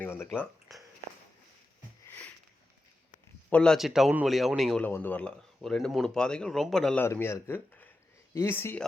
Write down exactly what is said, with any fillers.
வந்துக்கலாம். பொள்ளாச்சி டவுன் வழியாகவும் நீங்கள் உள்ளே வந்து வரலாம். ஒரு ரெண்டு மூணு பாதைகள் ரொம்ப நல்லா அருமையாக இருக்குது. ஈஸி